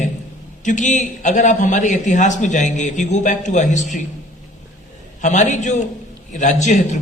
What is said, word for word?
क्योंकि अगर आप हमारे इतिहास में जाएंगे, if you go back to our history, हमारी जो राज्य है